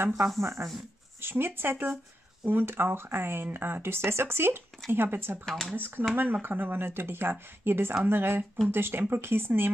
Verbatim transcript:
Dann braucht man einen Schmierzettel und auch ein äh, Dössesoxid. Ich habe jetzt ein braunes genommen, man kann aber natürlich auch jedes andere bunte Stempelkissen nehmen.